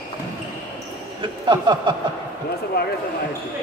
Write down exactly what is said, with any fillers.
Masuk pakai sama itu.